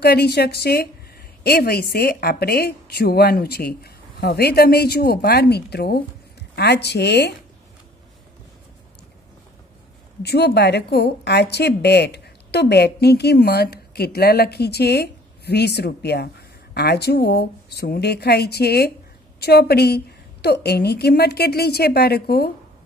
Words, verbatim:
કરી શકશે એ વિશે આપણે જોવાનું છે। હવે તમે જુઓ બાળ મિત્રો, આ છે જુઓ બાળકો, આ છે બેટ। તો બેટની કિંમત કેટલા લખી છે? વીસ રૂપિયા। આ જુઓ શું દેખાય છે? ચોપડી। તો એની કિંમત કેટલી છે બાળકો?